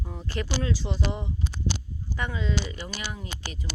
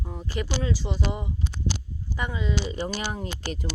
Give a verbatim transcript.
어, 개분을 주어서 땅을 영양 있게 좀